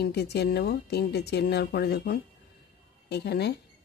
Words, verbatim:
তিনটে চেন নেব। তিনটে চেন নেওয়ার পরে দেখুন এখানে